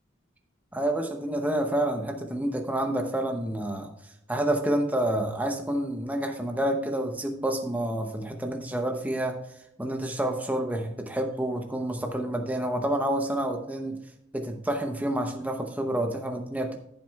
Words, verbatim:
اه يا باشا، الدنيا تانية فعلا. حتة إن أنت يكون عندك فعلا آه، هدف كده، أنت عايز تكون ناجح في مجالك كده وتسيب بصمة في الحتة اللي أنت شغال فيها، وإن أنت تشتغل في شغل بح- بتحبه وتكون مستقل ماديا. هو طبعا أول سنة أو اتنين بتتطحن فيهم عشان تاخد خبرة وتفهم الدنيا